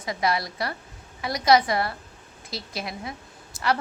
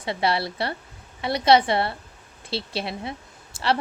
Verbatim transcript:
सा दाल का हल्का सा ठीक कहन है। अब